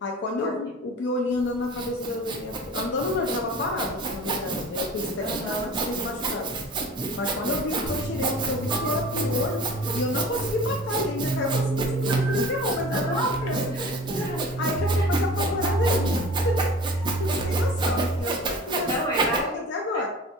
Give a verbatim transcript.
Aí quando eu, o piolinho andando na cabeça dela, andando eu já tava parado, eu fiz até andar na cabeça machucada. Mas quando eu vi que eu tirei, eu vi que era pior, e eu não consegui matar ele, ainda caiu assim, me ferrou, mas tava na frente. Aí que eu comecei a procurar dele. Não tem noção. Não, é até agora.